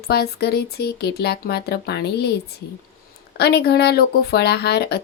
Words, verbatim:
ઉપવાસ કરે છે, કેટલાક માત્ર પાણી લે છે અને ઘણા લોકો ફળાહાર